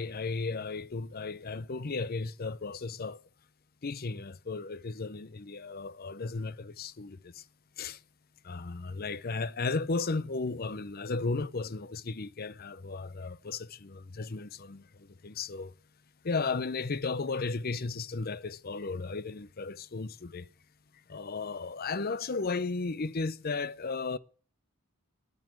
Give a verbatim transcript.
I I, to, I am totally against the process of teaching as per it is done in India. Uh, doesn't matter which school it is. Uh, like a- as a person who, I mean, as a grown-up person, obviously we can have our uh, perception on judgments on all the things. So, yeah, I mean, if we talk about education system that is followed, uh, even in private schools today, uh, I'm not sure why it is that. Uh,